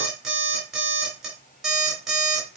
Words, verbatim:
(no speech)